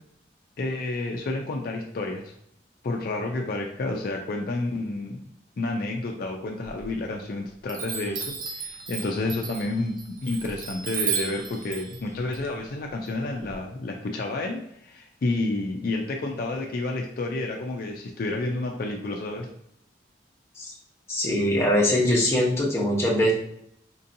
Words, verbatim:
eh, suelen contar historias, por raro que parezca, o sea, cuentan una anécdota o cuentas algo y la canción trata de eso. Entonces eso también es interesante de, de ver porque muchas veces, a veces la canción la, la- la escuchaba él y, y él te contaba de qué iba la historia y era como que si estuviera viendo una película, ¿sabes? Sí, a veces yo siento que muchas veces